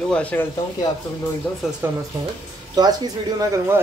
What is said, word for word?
तो आशा करता हूँ कि आप सभी लोग एकदम स्वस्थ और मस्त होंगे। तो आज की इस वीडियो में करूँगा